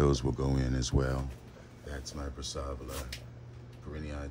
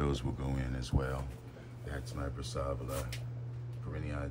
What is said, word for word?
Those will go in as well. Back to my Brassavola perennial